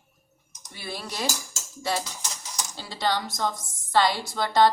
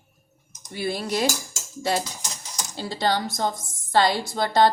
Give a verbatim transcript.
viewing it, that in the terms of sides, what are